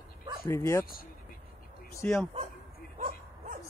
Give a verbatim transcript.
Привет всем!